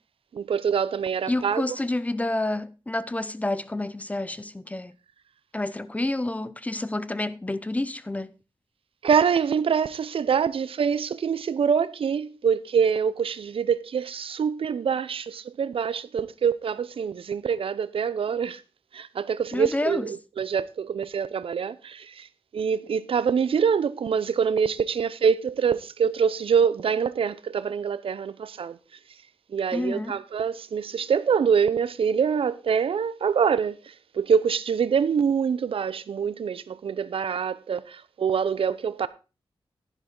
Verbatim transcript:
Em Portugal também era E o pago. custo de vida na tua cidade, como é que você acha, assim, que é? É mais tranquilo? Porque você falou que também é bem turístico, né? Cara, eu vim para essa cidade, foi isso que me segurou aqui, porque o custo de vida aqui é super baixo, super baixo, tanto que eu tava assim, desempregada até agora, até conseguir Meu esse Deus! projeto que eu comecei a trabalhar. E estava me virando com umas economias que eu tinha feito, traz- que eu trouxe de o- da Inglaterra, porque eu estava na Inglaterra ano passado. E aí eu Uhum. estava me sustentando, eu e minha filha, até agora. Porque o custo de vida é muito baixo, muito mesmo. A comida é barata, o aluguel que eu pago.